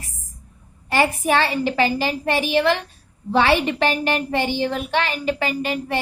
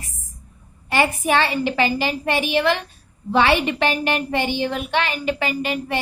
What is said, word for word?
x यहाँ independent variable, Y dependent variable का independent